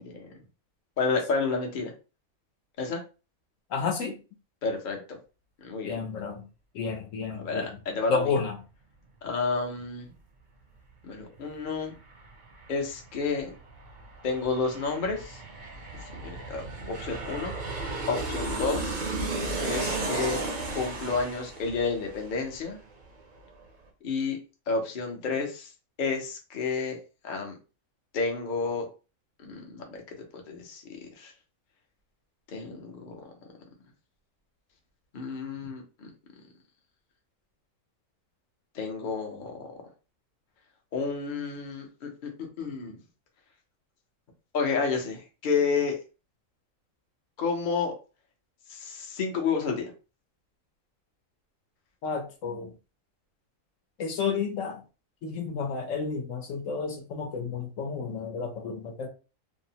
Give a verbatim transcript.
Bien. ¿Cuál, cuál es la mentira? ¿Esa? Ajá, sí. Perfecto. Muy bien. Bien, bro. Bien, bien. A ver, ahí te va la Dos, mía. una. Am, número uno es que tengo dos nombres. Sí, uh, opción uno. Opción dos es que cumplo años el día de la independencia. Y opción tres es que um, tengo... A ver, ¿qué te puedo decir? Tengo... Mm, tengo... Un... Ok, ah, ya sé. Que como cinco huevos al día. Pacho. Eso ahorita, y para el mismo, todo eso es como que muy común, la verdad, por lo que